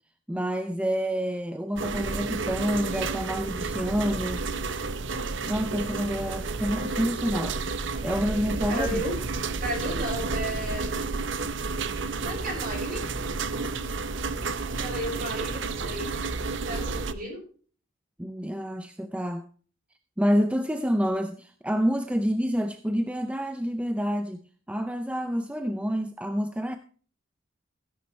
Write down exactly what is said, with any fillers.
Mas, eh, uma camponesa pitanga com amargo de ciano. Nossa, essa mulher é feno fenomenal. É uma das minhas favoritas. Caju? Caju não, eh, sabe o que é tahine? Aquela tahine que tem tá confundindo? Hum, acho que você tá mas eu tô esquecendo o nome, mas a música de início era tipo: "Liberdade, liberdade, abra as águas, sou limões", a música era